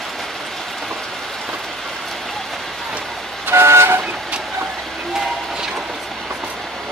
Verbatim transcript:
(no speech)